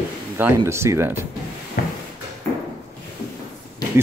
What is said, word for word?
I'm dying to see that.